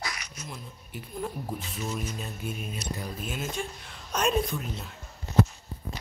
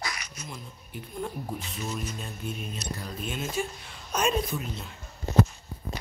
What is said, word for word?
Gimana? Gimana gue zorin aja kalian aja. Ada zorin.